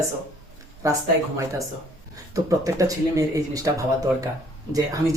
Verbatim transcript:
রাস্তায় ঘুমাইতেছো, তো প্রত্যেকটা ছেলে মেয়ের এই জিনিসটা ভাবা দরকার যে আমি